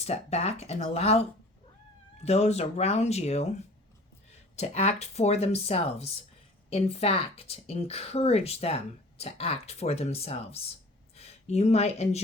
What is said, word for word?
step back and allow those around you to act for themselves. In fact, encourage them to act for themselves. You might enjoy